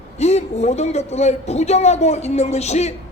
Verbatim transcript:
이 모든 것들을 부정하고 있는 것이